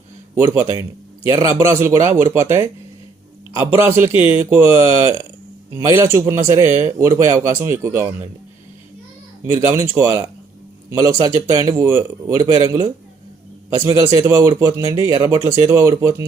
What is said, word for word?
ఓడిపోతాయండి. ఎర్ర అబ్బరాసులు కూడా ఓడిపోతాయి. అబ్బరాసులకి మైలా చూపు ఉన్నా సరే ఓడిపోయే అవకాశం ఎక్కువగా ఉందండి. మీరు గమనించుకోవాలా. మళ్ళీ ఒకసారి చెప్తాయండి. ఓడిపోయే రంగులు పశ్చిమగల సేతువా ఓడిపోతుందండి, ఎర్రబొట్ల సేతువా ఓడిపోతుంది.